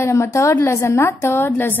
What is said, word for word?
ನಮ್ಮ third ಲೆಸನ್ನ third lesson